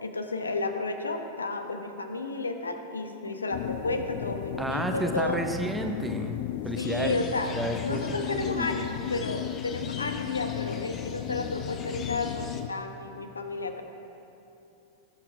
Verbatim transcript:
Entonces él aprovechó, estaba pues mi familia y tal, y me hizo la propuesta, todo muy Ah, es que está bonito. reciente. Sí, o Felicidades, sea, felicidades por tu... tiene un año, pues tiene un año ya que, que me hizo la propuesta y ya, ya mi, mi familia me apoyó.